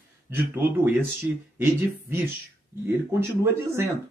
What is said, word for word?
de todo este edifício. E ele continua dizendo,